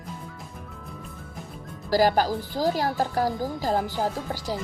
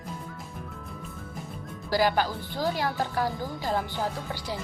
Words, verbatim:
Beberapa unsur yang terkandung dalam suatu perjanjian.